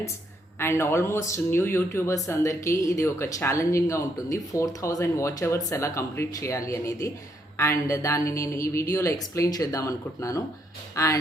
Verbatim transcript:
And almost new YouTubers అందరికీ ఇది ఒక ఛాలెంజింగ్గా ఉంటుంది, ఫోర్ థౌజండ్ వాచ్ అవర్స్ ఎలా కంప్లీట్ చేయాలి అనేది. అండ్ దాన్ని నేను ఈ వీడియోలో ఎక్స్ప్లెయిన్ చేద్దాం అనుకుంటున్నాను. అండ్